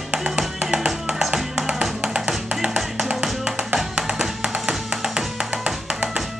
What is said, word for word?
(no speech)